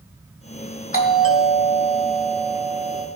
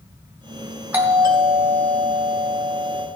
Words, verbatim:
(no speech)